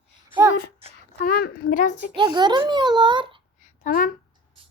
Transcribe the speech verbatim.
Ya. Dur. Tamam birazcık. Ya göremiyorlar. Tamam.